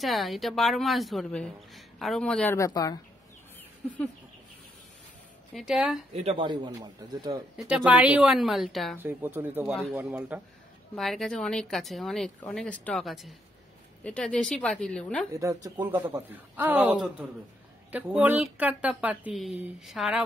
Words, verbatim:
আচ্ছা, এটা বারো মাস ধরবে, আরো মজার ব্যাপার। এটা এটা বাড়ি ওয়ান মালটা, যেটা এটা বাড়ি ওয়ান মালটা, সেই প্রচলিত বাড়ি ওয়ান মালটা। ভাইয়ের কাছে অনেক কাছে অনেক অনেক স্টক আছে। এটা দেশি পাতি লেবু না? এটা হচ্ছে কলকাতা পাতি, সারা বছর ধরবে। এটা কলকাতা পাতি সারা